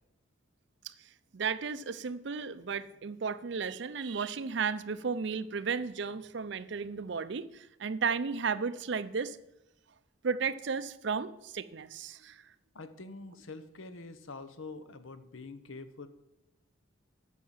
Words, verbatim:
That is a simple but important lesson, and washing hands before meal prevents germs from entering the body, and tiny habits like this protects us from sickness. I think self care is also about being careful